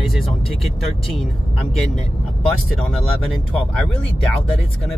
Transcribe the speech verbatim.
Is on ticket thirteen. I'm getting it. I busted on eleven and twelve. I really doubt that it's gonna